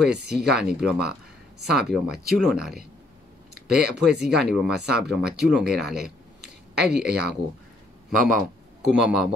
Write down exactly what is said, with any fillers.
ဖွဲ့စည်းကနေပြီးတော့မှစပြီးတော့မှကျူးလွန်တာလေဘယ်အဖွဲ့အစည်းကနေပြီးတော့မှစပြီးတော့မှကျူးလွန်ခဲ့တာလဲအဲ့ဒီအရာကိုမောင်မောင်ကိုမောင်မောင်